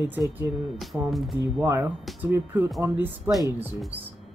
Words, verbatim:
taken from the wire to be put on display in zoos.